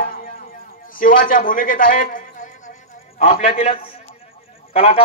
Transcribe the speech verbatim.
शिवाच्या भूमिकेत आहेत आपल्यातीलच कलाकार